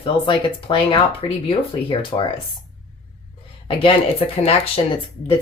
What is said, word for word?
Feels like it's playing out pretty beautifully here, Taurus. Again, it's a connection that's, that's